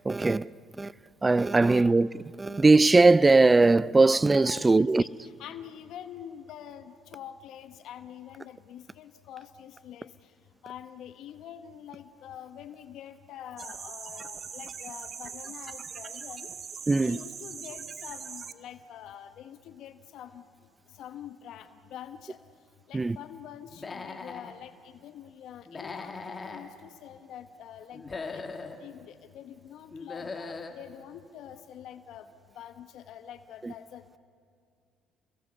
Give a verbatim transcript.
Okay. I, I mean, what- they share their personal stories. And even the chocolates and even the biscuits cost is less. And even like uh, when we get uh, uh, like uh, banana as present, they Mm. used to get some like uh, they used to get some some bra- bunch, like Mm. one bunch should uh, like even we uh, in market they used to sell that uh, like they they d- they did not like uh, they don't uh, sell like a bunch uh, like a dozen.